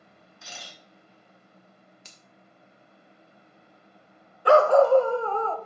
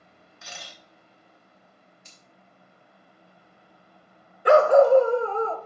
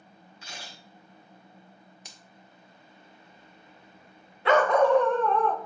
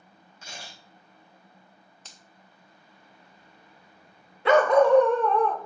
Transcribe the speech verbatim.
(no speech)